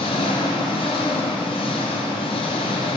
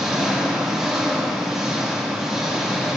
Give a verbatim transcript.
(no speech)